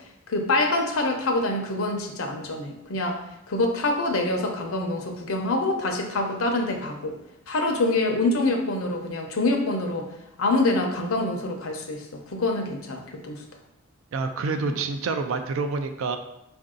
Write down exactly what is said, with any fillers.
그 빨간 차를 타고 다니면 그건 진짜 안전해. 그냥 그거 타고 내려서 관광명소 구경하고 다시 타고 다른 데 가고 하루 종일 온종일권으로 그냥 종일권으로 아무데나 관광명소로 갈 수 있어. 그거는 괜찮아. 교통수단. 야, 그래도 진짜로 말 들어보니까